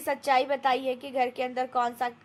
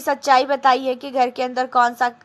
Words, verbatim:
सच्चाई बताई है कि घर के अंदर कौन सा